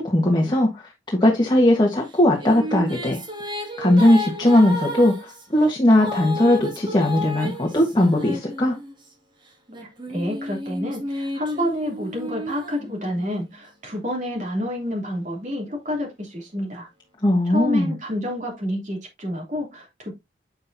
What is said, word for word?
궁금해서 두 가지 사이에서 자꾸 왔다 갔다 하게 돼. 감정에 집중하면서도 플롯이나 단서를 놓치지 않으려면 어떤 방법이 있을까? 네, 그럴 때는 한 번에 모든 걸 파악하기보다는 두 번에 나눠 읽는 방법이 효과적일 수 있습니다. 어, 처음엔 감정과 분위기에 집중하고 두